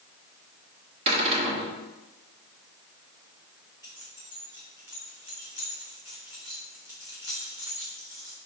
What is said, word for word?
(no speech)